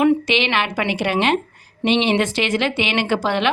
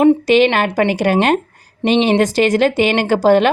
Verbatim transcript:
Spoon தேன் add பண்ணிக்கிறேங்க. நீங்கள் இந்த ஸ்டேஜில் தேனுக்கு பதிலாக